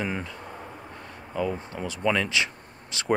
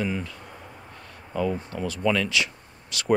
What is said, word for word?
and oh, almost one inch square